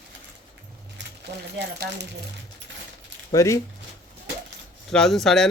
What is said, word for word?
कोणाला द्यायला काम घे परी तुला अजून साड्या